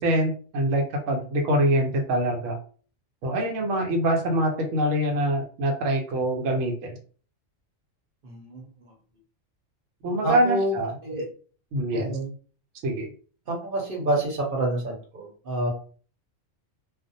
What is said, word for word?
ten unlike kapag 'di kuryente talaga. So ayun yung mga iba sa mga teknolohiya na na-try ko gamitin. Hmm, okey. Gumagana Ako siya. kasi Hmm, yes. mm. Sige. Ako kasi base sa karanasan ko, ah